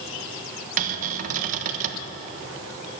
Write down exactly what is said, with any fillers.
(no speech)